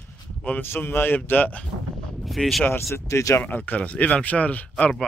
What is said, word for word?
ومن ثم يبدأ في شهر ستة جمع الكرز. إذا بشهر أربعة